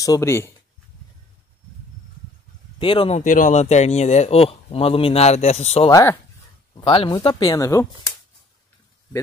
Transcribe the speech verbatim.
sobre ter ou não ter uma lanterninha de, ou uma luminária dessa solar, vale muito a pena, viu?